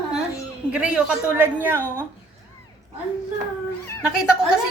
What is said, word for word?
Gray, oh, katulad niya, oh. Nakita ko kasi